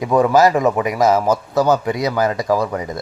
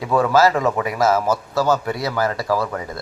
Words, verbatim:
இப்போ ஒரு மேக்னெட் உள்ள போட்டிங்கன்னா மொத்தமாக பெரிய மேக்னெட்டை கவர் பண்ணிவிடுது.